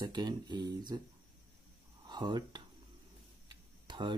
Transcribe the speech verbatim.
second is hurt, third